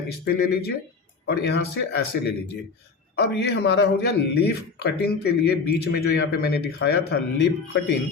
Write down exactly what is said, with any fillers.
इस पे ले लीजिए और यहाँ से ऐसे ले लीजिए। अब ये हमारा हो गया लीफ कटिंग के लिए बीच में जो यहाँ पे मैंने दिखाया था लीफ कटिंग,